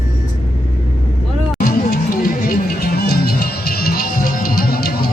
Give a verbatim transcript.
(no speech)